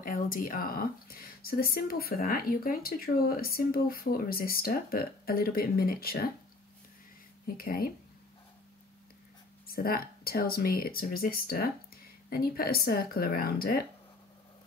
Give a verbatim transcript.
L D R. So the symbol for that, you're going to draw a symbol for a resistor, but a little bit miniature. Okay, so that tells me it's a resistor. Then you put a circle around it,